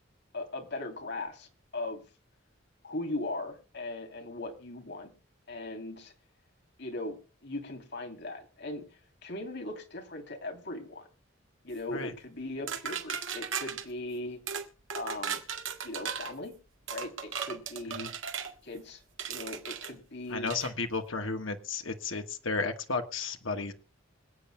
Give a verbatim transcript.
a, a better grasp of who you are and, and what you want. And, you know, you can find that. And community looks different to everyone. You know, right. It could be a peer group. It could be, um, you know, family, right? It could be kids. You know, it could be. I know some people for whom it's it's it's their Xbox buddy.